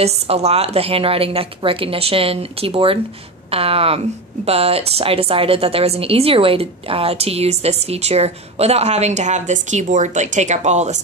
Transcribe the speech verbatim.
It's a lot, the handwriting recognition keyboard, um, but I decided that there was an easier way to, uh, to use this feature without having to have this keyboard like take up all the